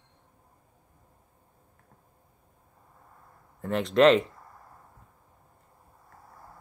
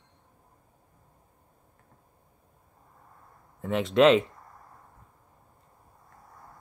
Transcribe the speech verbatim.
The next day,